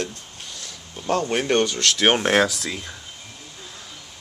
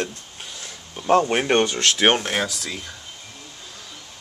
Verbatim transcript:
But my windows are still nasty.